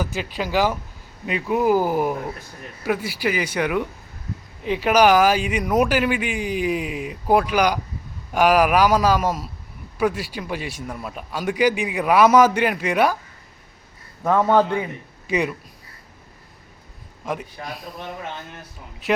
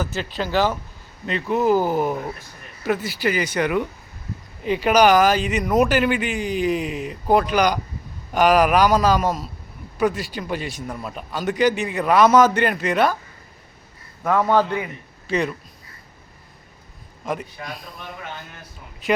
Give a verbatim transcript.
ప్రత్యక్షంగా మీకు ప్రతిష్ఠ చేశారు. ఇక్కడ ఇది నూట ఎనిమిది కోట్ల రామనామం ప్రతిష్ఠింపజేసిందనమాట. అందుకే దీనికి రామాద్రి అని పేరా, రామాద్రి అని పేరు. అది